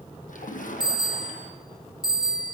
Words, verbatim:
(no speech)